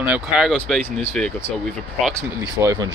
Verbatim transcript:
Now cargo space in this vehicle, so we've approximately five hundred